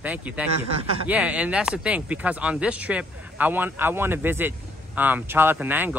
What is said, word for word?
Thank you, thank you. Yeah, and that's the thing, because on this trip, I want I want to visit um, Chalatenango.